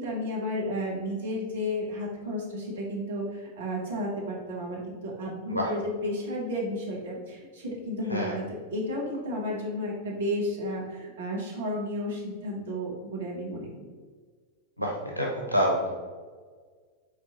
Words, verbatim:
আমি আমার আ নিজের যে হাত খরচটা সেটা কিন্তু আ চালাতে পারতাম। আবার কিন্তু আব্বুর বাহ! উপরে যে প্রেশার দেওয়ার বিষয়টা সেটা কিন্তু হতো হ্যাঁ, না। তো এটাও কিন্তু আমার জন্য একটা বেশ আ আ স্মরণীয় সিদ্ধান্ত বলে আমি মনে করি। বাহ! এটা খুব দারুণ।